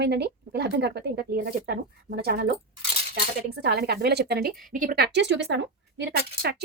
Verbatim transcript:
ఏంటండి ఒకవేళ అర్థం కాకపోతే ఇంకా క్లియర్గా చెప్తాను మన ఛానల్లో పేపర్ కటింగ్స్ చాలా మీకు అర్థమయ్యేలా చెప్తానండి. మీకు ఇప్పుడు కట్ చేసి చూపిస్తాను. మీరు కట్ కట్